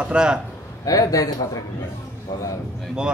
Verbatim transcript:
खतरा ए दाइले खतरा